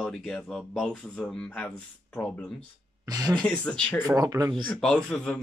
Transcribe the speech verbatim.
together. Both of them have problems. It's the truth. Problems. Both of them